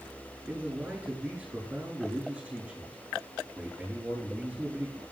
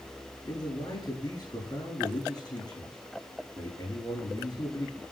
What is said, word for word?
In the light of these profound religious teachings, may anyone reasonably